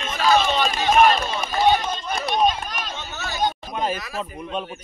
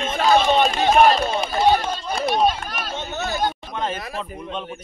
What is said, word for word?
spot ভুলভাল